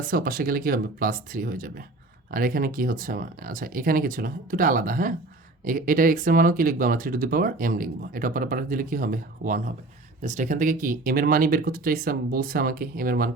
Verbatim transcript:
আছে, ওপাশে গেলে কী হবে, প্লাস থ্রি হয়ে যাবে। আর এখানে কি হচ্ছে আমার, আচ্ছা এখানে কি ছিল, দুটো আলাদা, হ্যাঁ এটা এক্সের মানও কী লিখবো আমরা, three to the power M লিখবো, এটা অপার অপার দিলে কী হবে, ওয়ান হবে। জাস্ট এখান থেকে কি এম এর মানই বের করতে চাইছে, বলছে আমাকে এম এর মান